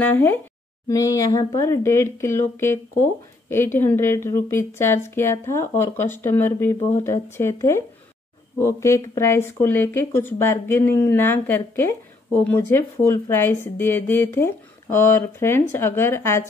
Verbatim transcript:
है। मैं यहाँ पर डेढ़ किलो केक को एट हंड्रेड रुपीज चार्ज किया था और कस्टमर भी बहुत अच्छे थे। वो केक प्राइस को लेके कुछ बार्गेनिंग ना करके वो मुझे फुल प्राइस दे दिए थे। और फ्रेंड्स, अगर आज